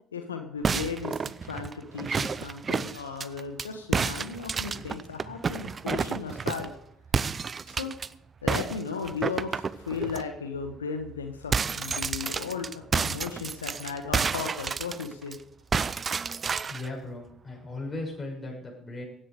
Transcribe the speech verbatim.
If my brain is trying to be calm or just reminding of the things I haven't finished aside. So let me know, do you also feel like your brain thinks of the old emotions at night or or what you say? Yeah, bro. I always felt that the brain